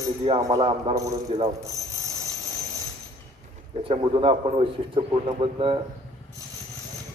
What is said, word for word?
निधी आम्हाला आमदार म्हणून दिला होता, त्याच्यामधून आपण वैशिष्ट्यपूर्णमधनं